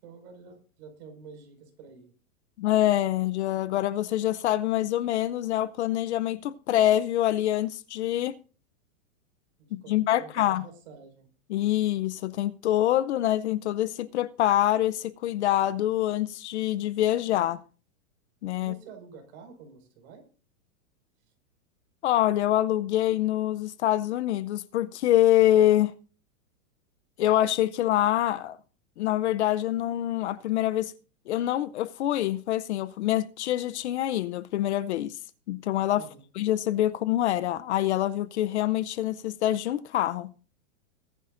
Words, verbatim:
Então agora já, já tem algumas dicas para ir. É, já- agora você já sabe mais ou menos, né, o planejamento prévio ali antes de, De, de com- de comprar a embarcar. passagem. Isso, tem todo, né, tem todo esse preparo, esse cuidado antes de, de viajar, né? Você aluga carro quando você vai? Olha, eu aluguei nos Estados Unidos porque eu achei que lá, na verdade, eu não, a primeira vez eu não, eu fui, foi assim, eu, fui- minha tia já tinha ido a primeira vez, então ela foi Uhum. e já sabia como era. Aí ela viu que realmente tinha necessidade de um carro.